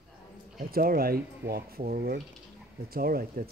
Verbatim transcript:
That's all right. Walk forward. That's all right. That's